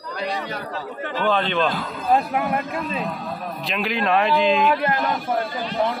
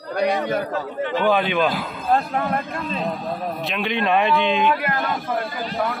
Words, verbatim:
वाह जी वाह, जंगली ना है जी,